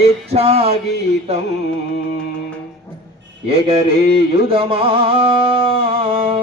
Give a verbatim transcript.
ఇచ్ఛాగీతం ఎగరేయుదమా